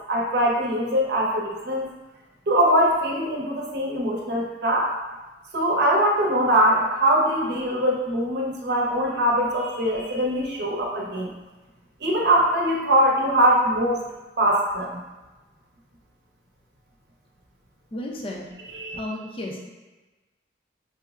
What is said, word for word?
I try to use it as a reference to avoid falling into the same emotional trap. So I want to know that how do you deal with moments when old habits of fear suddenly show up again, even after you thought you had moved past them. Well said. Uh, yes,